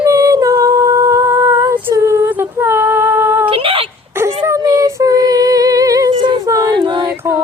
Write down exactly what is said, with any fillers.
To the plow. Connect. Set me free to find my call.